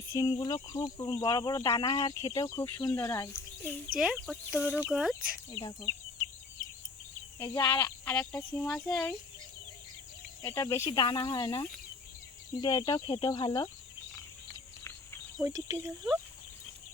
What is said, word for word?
সিমগুলো খুব বড় বড় দানা হয় আর খেতেও খুব সুন্দর হয়। এই যে কত বড় গাছ, এই দেখো। এই যে আর আর একটা সিম আছে, এটা বেশি দানা হয় না কিন্তু এটাও খেতে ভালো। ওই দিকটা দেখো।